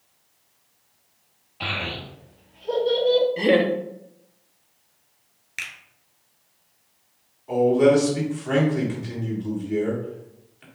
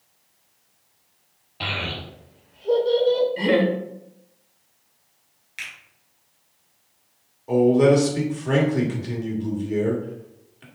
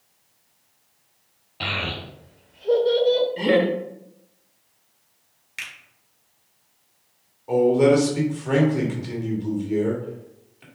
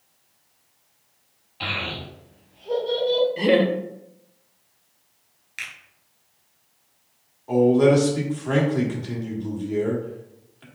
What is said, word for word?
Oh, let us speak frankly, continued Bouvier.